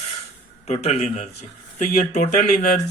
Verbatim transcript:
Total energy. तो ये total energy